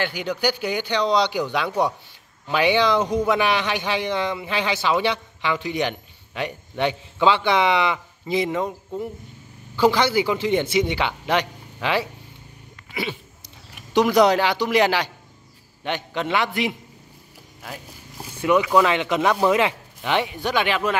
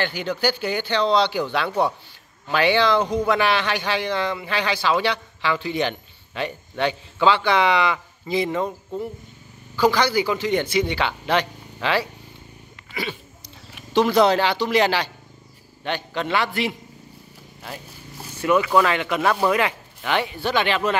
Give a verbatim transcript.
Thì được thiết kế theo kiểu dáng của máy Husqvarna hai hai sáu nhá, hàng Thụy Điển. Đấy, đây các bác uh, nhìn nó cũng không khác gì con Thụy Điển xịn gì cả. Đây, đấy. Tum rời này, à, tum liền này. Đây, cần lắp zin. Đấy. Xin lỗi, con này là cần lắp mới này. Đấy, rất là đẹp luôn này.